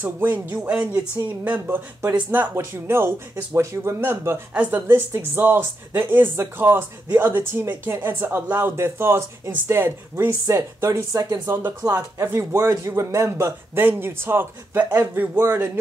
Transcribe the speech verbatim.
to win, you and your team member. But it's not what you know, it's what you remember. As the list exhausts, there is a cost. The other teammate can't answer aloud their thoughts. Instead, reset, thirty seconds on the clock. Every word you remember, then you talk. For every word, a new